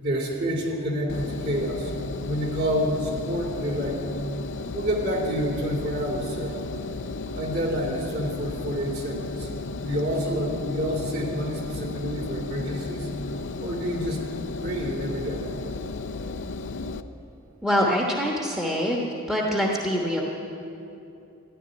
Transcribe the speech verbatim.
They're spiritual connected to chaos. When you call them support, they're like, we'll get back to you in twenty-four hours, sir. My deadline is twenty-four to forty-eight seconds. Do you also do you also save money specifically for emergencies, or do you just bring it every day? Well, I try to save, but let's be real.